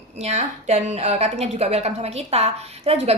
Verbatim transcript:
dan uh, katanya juga welcome sama kita, kita juga